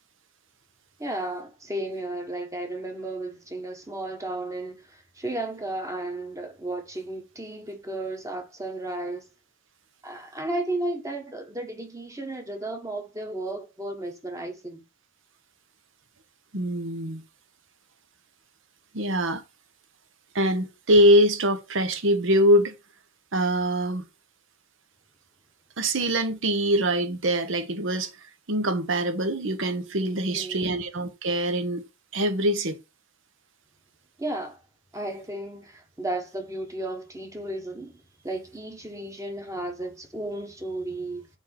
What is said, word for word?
Yeah, same here. Like I remember visiting a small town in Sri Lanka and watching tea pickers at sunrise. Uh, And I think like that the the dedication and rhythm of their work were mesmerizing. Hmm. Yeah, and taste of freshly brewed um a Ceylon tea right there. Like it was incomparable. You can feel the history and you know care in every sip. Yeah, I think that's the beauty of tea tourism. Like each region has its own story,